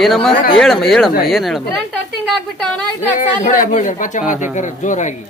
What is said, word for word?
ಏನಮ್ಮ ಹೇಳಮ್ಮ ಹೇಳಮ್ಮ ಏನ್ ಹೇಳಮ್ಮ ಕರೆಂಟ್ ಅರ್ಥಿಂಗ್ ಆಗ್ಬಿಟ್ಟವನ ಇದ್ರಾಗ ಸಾಲಿ ಜೋರಾಗಿ